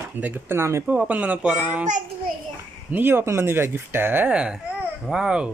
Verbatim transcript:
இந்த கிஃப்ட்டை நாம் எப்போ ஓப்பன் பண்ண போகிறோம்? நீ ஓப்பன் பண்ணுவியா கிஃப்ட்டை? வாவ்.